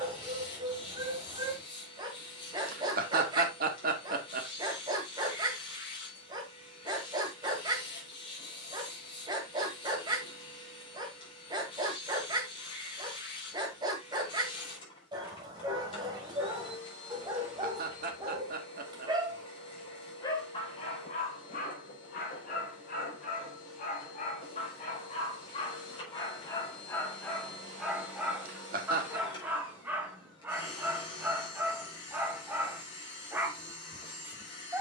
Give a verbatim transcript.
(no speech)